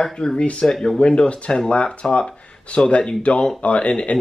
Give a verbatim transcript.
Factory reset your Windows ten laptop so that you don't, uh, and, and